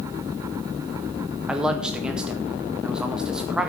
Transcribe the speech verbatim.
I lunged against him, and it was almost a surprise